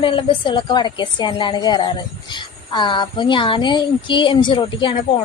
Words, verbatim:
ഇവിടെയുള്ള ബസ്സുകളൊക്കെ വടക്കേ സ്റ്റാൻഡിലാണ് കയറാറ്. അപ്പോൾ ഞാൻ എനിക്ക് എം ജി റോട്ടിക്കാണ് പോകണം.